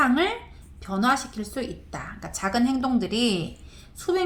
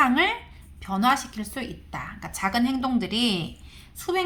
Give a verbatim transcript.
세상을 변화시킬 수 있다. 그러니까 작은 행동들이 수백